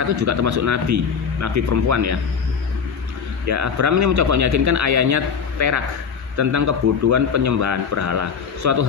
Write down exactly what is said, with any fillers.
itu juga termasuk nabi, nabi perempuan ya. Ya, Abraham ini mencoba meyakinkan ayahnya Terak tentang kebodohan penyembahan berhala. Suatu